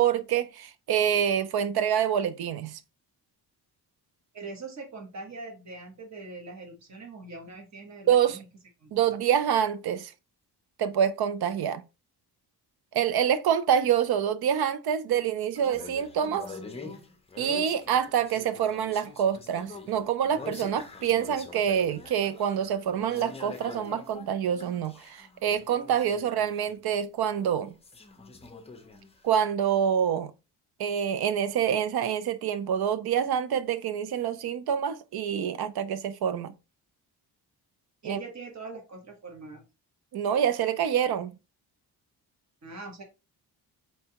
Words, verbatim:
porque eh, fue entrega de boletines. ¿Pero eso se contagia desde antes de las erupciones o ya una vez tienes las Dos, erupciones que se dos contagia? días antes te puedes contagiar. Él, él es contagioso dos días antes del inicio de síntomas y hasta que se forman las costras. No como las personas piensan que, que cuando se forman las costras son más contagiosos, no. Es contagioso realmente es cuando, cuando eh, en ese, en esa- en ese tiempo, dos días antes de que inicien los síntomas y hasta que se forman. Y él Eh, ya tiene todas las costras formadas. no, ya se le cayeron. Ah, o sea,